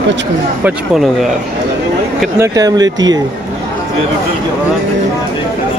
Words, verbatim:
पचपन पचपन हज़ार। कितना टाइम लेती है?